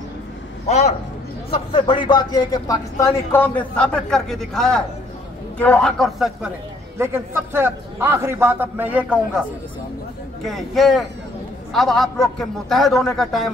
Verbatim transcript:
और सबसे बड़ी बात यह है कि पाकिस्तानी कौम ने साबित करके दिखाया है कि वो हक और सच पर है। लेकिन सबसे आखिरी बात अब मैं ये कहूंगा कि ये अब आप लोग के मुतहद होने का टाइम